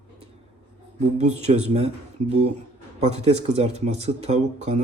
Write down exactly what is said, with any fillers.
Bu buz çözme, bu patates kızartması, tavuk kanı